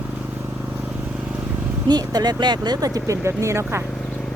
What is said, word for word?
นี่ตอนแรกๆเลยก็จะเป็นแบบนี้เนาะค่ะ